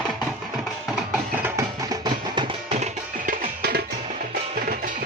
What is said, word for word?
(no speech)